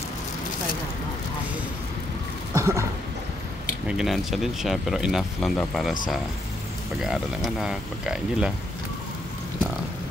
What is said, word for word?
May ginansya din siya, pero enough lang daw para sa pag-aaral ng anak, pagkain nila. Uh,